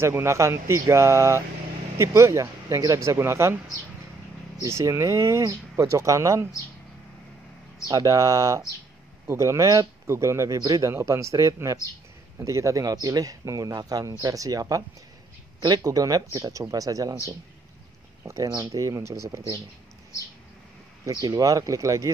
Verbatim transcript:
Bisa gunakan tiga tipe ya yang kita bisa gunakan. Di sini pojok kanan ada Google Map, Google Map Hybrid, dan OpenStreetMap. Nanti kita tinggal pilih menggunakan versi apa. Klik Google Map, kita coba saja langsung. Oke, nanti muncul seperti ini. Klik di luar, klik lagi